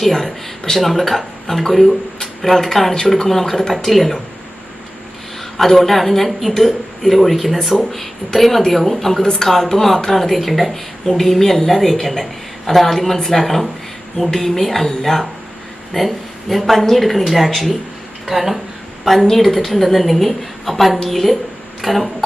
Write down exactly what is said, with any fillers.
ചെയ്യാറ്. പക്ഷെ നമ്മൾ നമുക്കൊരു ഒരാൾക്ക് കാണിച്ചു കൊടുക്കുമ്പോൾ നമുക്കത് പറ്റില്ലല്ലോ. അതുകൊണ്ടാണ് ഞാൻ ഇത് ഇതിൽ ഒഴിക്കുന്നത്. സോ ഇത്രയും മതിയാവും. നമുക്കിത് സ്കാൾപ്പ് മാത്രമാണ് തേക്കേണ്ടത്, മുടിമേ അല്ല തേക്കേണ്ടത്. അതാദ്യം മനസ്സിലാക്കണം, മുടിമേ അല്ല. ദെൻ ഞാൻ പഞ്ഞി എടുക്കണില്ല ആക്ച്വലി. കാരണം പഞ്ഞി എടുത്തിട്ടുണ്ടെന്നുണ്ടെങ്കിൽ ആ പഞ്ഞിയിൽ കാരണം